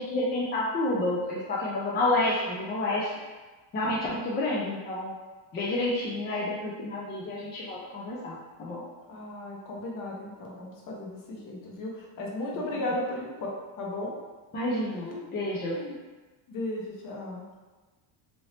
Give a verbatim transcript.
Tem que repensar tudo. Eles estão querendo Zona Leste, mas Zona Leste realmente é muito grande, então vê direitinho, aí depois que navega a gente volta a conversar, tá bom? Ai, combinado então, vamos fazer desse jeito, viu? Mas muito obrigada por enquanto, tá bom? Imagina, beijo. Beijo, tchau.